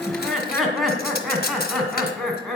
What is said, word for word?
(no speech)